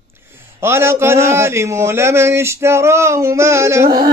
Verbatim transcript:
ولقد علموا لمن اشتراه ما له